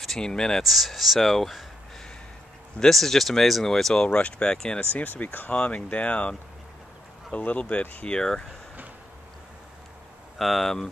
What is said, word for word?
fifteen minutes. So this is just amazing the way it's all rushed back in. It seems to be calming down a little bit here. Um,